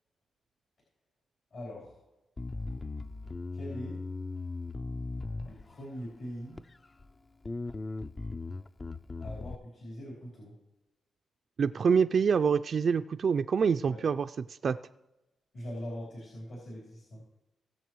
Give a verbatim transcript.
Alors, quel est le premier pays à avoir utilisé le couteau? Le premier pays à avoir utilisé le couteau, mais comment ils ont pu Ouais, avoir cette stat? je viens de l'inventer, je sais même pas si elle existe, hein.